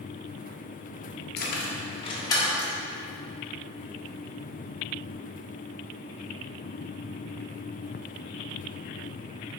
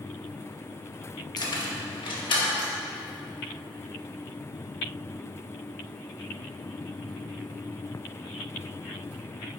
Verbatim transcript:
(no speech)